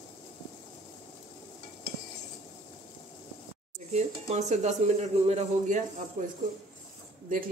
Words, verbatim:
देखिए पाँच से दस मिनट मेरा हो गया, आपको इसको देख